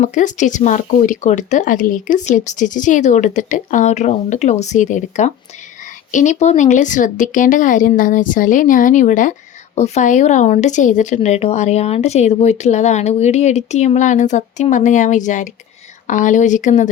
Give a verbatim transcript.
നമുക്ക് stitch mark ഊരിക്കൊടുത്ത് അതിലേക്ക് slip stitch ചെയ്ത് കൊടുത്തിട്ട് ആ ഒരു റൗണ്ട് ക്ലോസ് ചെയ്തെടുക്കാം. ഇനിയിപ്പോൾ നിങ്ങൾ ശ്രദ്ധിക്കേണ്ട കാര്യം എന്താണെന്ന് വെച്ചാൽ ഞാനിവിടെ ഫൈവ് റൗണ്ട് ചെയ്തിട്ടുണ്ട് കേട്ടോ. അറിയാണ്ട് ചെയ്തു പോയിട്ടുള്ളതാണ്. വീഡിയോ എഡിറ്റ് ചെയ്യുമ്പോഴാണ് സത്യം പറഞ്ഞ് ഞാൻ വിചാരിക്കും ആലോചിക്കുന്നത്